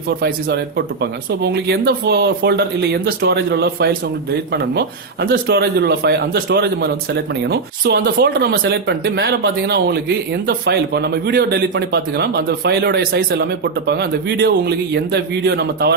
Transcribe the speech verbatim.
Four five six seven eight போட்டிருப்பாங்க. So உங்களுக்கு எந்த ஃபோல்டர் இல்ல எந்த ஸ்டோரேஜ்ல உள்ள ஃபைல்ஸ் உங்களுக்கு டெலிட் பண்ணணுமோ அந்த ஸ்டோரேஜ்ல உள்ள ஃபைல் அந்த ஸ்டோரேஜ் மாதிரி வந்து செலக்ட் பண்ணிக்கணும். ஸோ அந்த ஃபோல்டர் நம்ம செலக்ட் பண்ணிட்டு மேல பாத்தீங்கன்னா உங்களுக்கு எந்த ஃபைல் இப்போ நம்ம வீடியோ டெலிட் பண்ணி பாத்துக்கலாம் அந்த ஃபைலோட சைஸ் எல்லாமே போட்டிருப்பாங்க. அந்த வீடியோ உங்களுக்கு எந்த வீடியோ நம்ம தவறு